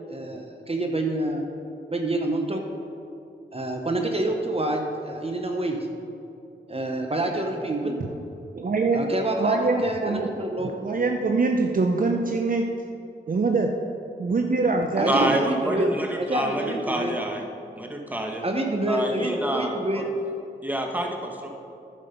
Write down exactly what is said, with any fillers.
ke ye ben ben ye ngam tok ko na ke je yok ti wa ina na ngwe ko ya cho ru ping bun Mayen ke wa ko mayen ke ke ni to lo mayen community tongkan chinge yengade gujbiran a ke ai wi madud bulwel madud a ka chan madud wi ka bulwel ja ai madud ka ja a wi bulwel a ke yin a wi bulwel ya ka ja construct